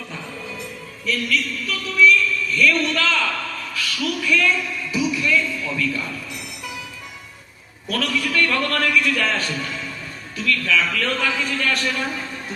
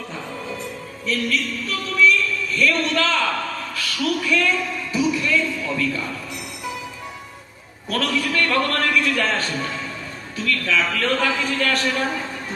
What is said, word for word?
এই নিত্য তুমি হে উদার, সুখে দুঃখে অবিকার। কোনো কিছুতেই ভগবানের কিছু যায় আসে না, তুমি ডাকলেও তার কিছু যায় আসে না,